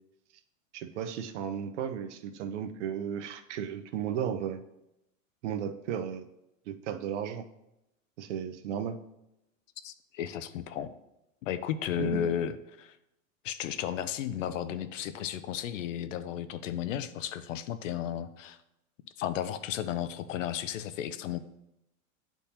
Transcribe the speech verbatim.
Je sais pas si c'est un nom ou pas, mais c'est le syndrome que, que tout le monde a en vrai. Tout le monde a peur euh, de perdre de l'argent. C'est c'est normal. Et ça se comprend. Bah écoute, euh, je te, je te remercie de m'avoir donné tous ces précieux conseils et d'avoir eu ton témoignage parce que franchement, t'es un, enfin, d'avoir tout ça d'un entrepreneur à succès, ça fait extrêmement